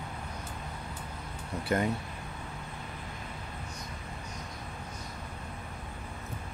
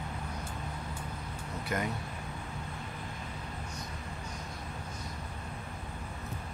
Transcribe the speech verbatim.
Okay?